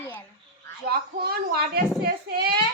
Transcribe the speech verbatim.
যখন ওয়ার্ডের শেষে